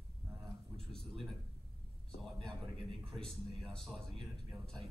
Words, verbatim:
uh, which was the limit. So I've now got to get an increase in the uh, size of the unit to be able to take